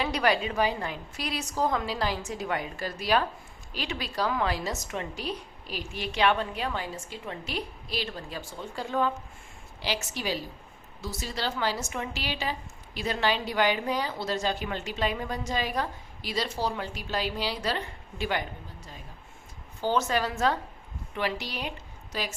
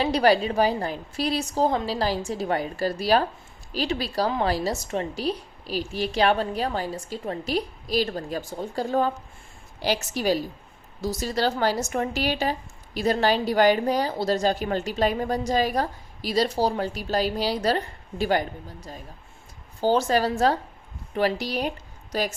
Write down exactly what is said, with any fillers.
Ten divided by nine, फिर इसको हमने नाइन से डिवाइड कर दिया, it become minus twenty eight. ये क्या बन गया, माइनस के ट्वेंटी एट बन गया। अब सॉल्व कर लो आप। एक्स की वैल्यू दूसरी तरफ माइनस ट्वेंटी एट है, इधर नाइन डिवाइड में है, उधर जाके मल्टीप्लाई में बन जाएगा, इधर फोर मल्टीप्लाई में है, इधर डिवाइड में बन जाएगा। फोर सेवन ज़ा ट्वेंटी एट, तो एक्स